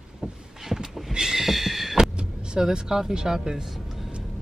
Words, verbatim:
So this coffee shop is